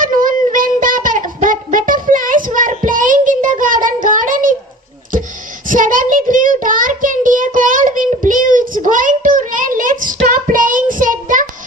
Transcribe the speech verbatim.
afternoon, when the but- butterflies were playing in the garden, garden it suddenly grew dark and a cold wind blew. It's going to rain. Let's stop playing, said the